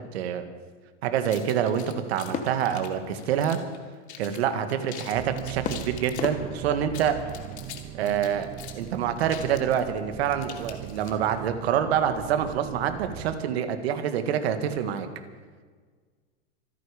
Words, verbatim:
حاجة زي كده لو انت كنت عملتها او ركزت لها كانت لا هتفرق في حياتك بشكل كبير جدا، خصوصا ان انت آه انت معترف بده دلوقتي، لان فعلا لما بعد القرار بقى بعد الزمن خلاص ما عدى اكتشفت ان قد ايه حاجه زي كده كانت هتفرق معاك.